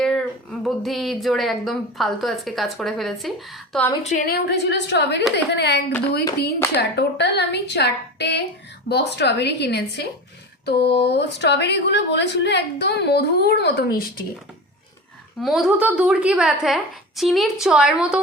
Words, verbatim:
বুদ্ধি জোরে একদম ফালতু আজকে কাজ করে ফেলেছি। তো আমি ট্রেনে উঠেছিল স্ট্রবেরি, তো এখানে এক দুই তিন চার টোটাল আমি চারটে বক্স স্ট্রবেরি কিনেছি। তো স্ট্রবেরিগুলো বলেছিল একদম মধুর মতো মিষ্টি। মধু তো দূর কি বাত হ্যাঁ, চিনির চয়ের মতো